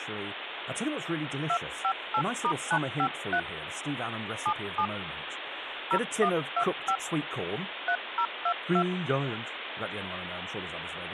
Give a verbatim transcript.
actually, I'll tell you what's really delicious. A nice little summer hint for you here, the Steve Allen recipe of the moment. Get a tin of cooked sweet corn. Green Giant. Is that the only one I know? I'm sure there's others there.